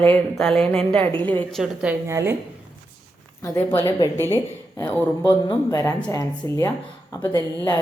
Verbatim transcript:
തലേ തലേണേൻ്റെ അടിയിൽ വെച്ച് കൊടുത്തു കഴിഞ്ഞാൽ അതേപോലെ ബെഡിൽ ഉറുമ്പൊന്നും വരാൻ ചാൻസ് ഇല്ല. അപ്പോൾ ഇതെല്ലാവരും